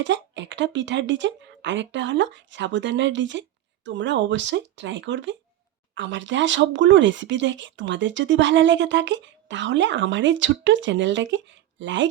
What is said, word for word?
যায়, একটা পিঠার ডিজাইন আর একটা হলো সাবুদানার ডিজাইন। তোমরা অবশ্যই ট্রাই করবে। আমার দেওয়া সবগুলো রেসিপি দেখে তোমাদের যদি ভালো লেগে থাকে তাহলে আমার এই ছোট্ট চ্যানেলটাকে লাইক